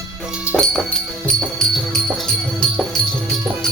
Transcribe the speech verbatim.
(no speech)